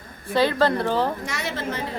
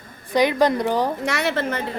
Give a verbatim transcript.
side ಬಂದ್ರು ನಾನೇ ಬಂದ್ ಮಾಡಿರೋದು